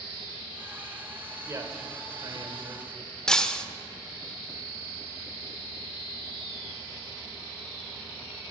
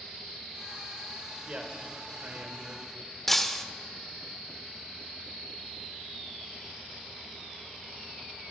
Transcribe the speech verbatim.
Yeah, I agree with you.